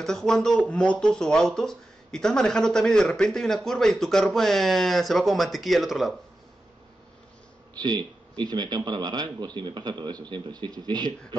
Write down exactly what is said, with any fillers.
estás jugando motos o autos y estás manejando también y de repente hay una curva y tu carro pues, se va como mantequilla al otro lado. Sí, y si me campan a barrancos y me pasa todo eso siempre, sí, sí, sí.